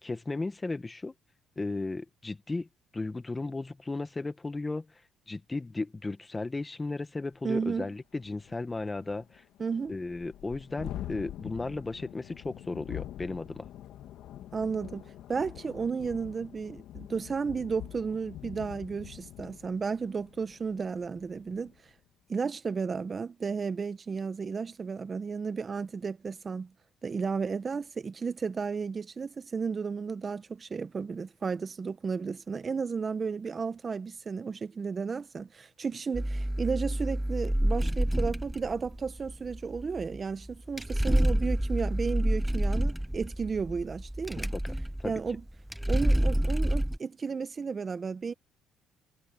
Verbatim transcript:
Kesmemin sebebi şu. e, ciddi duygu durum bozukluğuna sebep oluyor. Ciddi di- dürtüsel değişimlere sebep Hı oluyor. hı. Özellikle cinsel manada. Hı hı. E, o yüzden e, bunlarla baş etmesi çok zor oluyor benim adıma. Anladım. Belki onun yanında bir do- sen bir doktorunu bir daha görüş istersen. Belki doktor şunu değerlendirebilir. İlaçla beraber D H B için yazdığı ilaçla beraber yanına bir antidepresan da ilave ederse ikili tedaviye geçirirse senin durumunda daha çok şey yapabilir. Faydası dokunabilir sana. En azından böyle bir altı ay bir sene o şekilde denersen. Çünkü şimdi ilaca sürekli başlayıp bırakma bir de adaptasyon süreci oluyor ya. Yani şimdi sonuçta senin o biyokimya, beyin biyokimyanı etkiliyor bu ilaç değil mi? Mutlaka. Yani Tabii o ki. onun, onun, onun etkilemesiyle beraber beyin